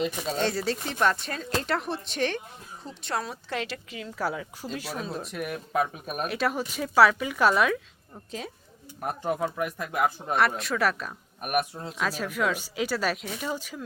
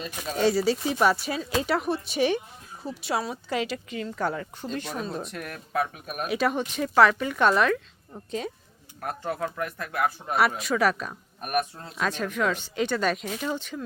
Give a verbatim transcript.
এই যে দেখতেই পাচ্ছেন এটা হচ্ছে খুব চমৎকার, এটা ক্রিম কালার, খুবই সুন্দর। হচ্ছে পার্পল কালার, এটা হচ্ছে পার্পল কালার। ওকে, মাত্র অফার প্রাইস থাকবে আটশো টাকা। আটশো টাকা। আচ্ছা ভিউয়ার্স, এটা দেখেন, এটা হচ্ছে